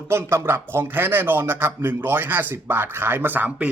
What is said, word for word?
ต้นตำรับของแท้แน่นอนนะครับหนึ่งร้อยห้าสิบบาทขายมาสามปี